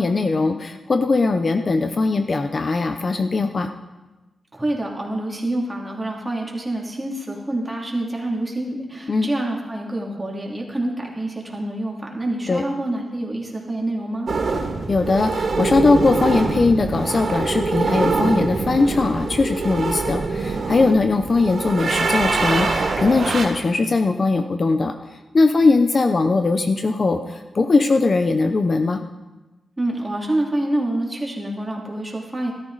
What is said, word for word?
言内容，会不会让原本的方言表达呀发生变化？会的，网络流行用法呢，会让方言出现了新词混搭，甚至加上流行语，这嗯，样让方言更有活力，也可能改变一些传统的用法。那你刷到对，过哪些有意思的方言内容吗？有的我刷到过方言配音的搞笑短视频，还有方言的翻唱啊，确实挺有意思的。还有呢，用方言做美食教程，评论区啊全是在用方言互动的。那方言在网络流行之后，不会说的人也能入门吗？嗯，网上的方言内容呢，确实能够让不会说方言